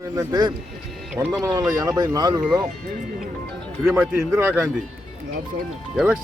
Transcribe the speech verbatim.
ఏంటంటే పంతొమ్మిది వందల ఎనభై నాలుగులో శ్రీమతి ఇందిరాగాంధీ ఎలక్షన్